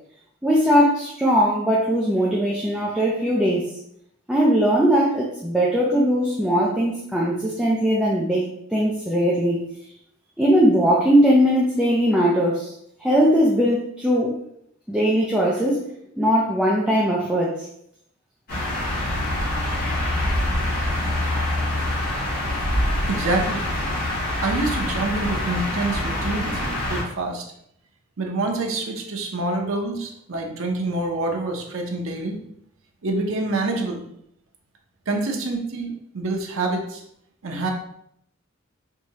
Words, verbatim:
We start strong but lose motivation after a few days. I have learned that it's better to do small things consistently than big things rarely. Even walking ten minutes daily matters. Health is built through daily choices, not one time efforts. Exactly. I used to jump into intense routines really fast. But once I switched to smaller goals, like drinking more water or stretching daily, it became manageable. Consistency builds habits, and ha-